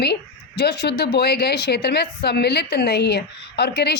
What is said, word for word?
जो शुद्ध बोए गए क्षेत्र में सम्मिलित नहीं है। और कृषि